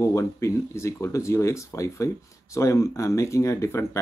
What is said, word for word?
one pin is equal to zero x five five. So I am uh, making a different pattern.